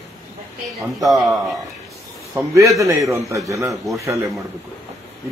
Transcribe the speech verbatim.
ಅಂತ ಸಂವೇದನೆ ಇರುವಂತ ಜನ ಗೋಶಾಲೆ ಮಾಡಬೇಕು.